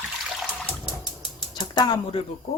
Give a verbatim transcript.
적당한 물을 붓고